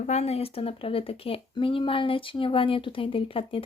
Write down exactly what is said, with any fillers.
Jest to naprawdę takie minimalne cieniowanie, tutaj delikatnie